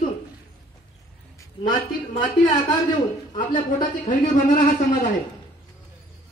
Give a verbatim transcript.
माती मातीला आकार देऊन आपल्या पोटाचे खळगे भरणारा हा समाज आहे.